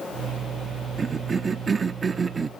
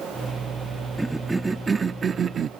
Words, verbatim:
(no speech)